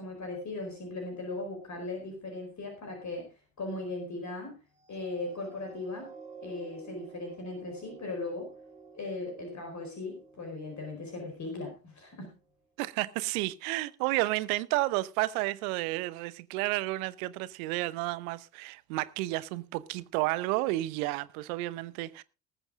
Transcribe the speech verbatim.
muy parecidos, es simplemente luego buscarle diferencias para que como identidad eh, corporativa eh, se diferencien entre sí, pero luego el, el trabajo en sí, pues evidentemente se recicla. Sí, obviamente en todos pasa eso de reciclar algunas que otras ideas, nada más maquillas un poquito algo y ya, pues obviamente